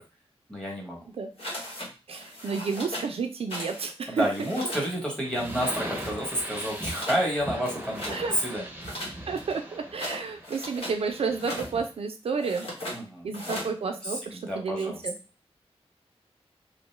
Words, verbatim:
но я не могу. Да. Но ему скажите нет. Да, ему скажите то, что я настрого отказался, сказал, чихаю я на вашу контору. До свидания. Спасибо тебе большое за такую классную историю и за такой классный опыт, что поделился.